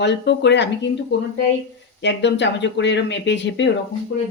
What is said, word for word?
অল্প করে, আমি কিন্তু কোনোটাই একদম চামচ করে এরকম মেপে ঝেপে ওরকম করে